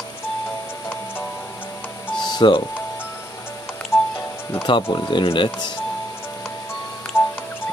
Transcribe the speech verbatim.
So the top one is internet.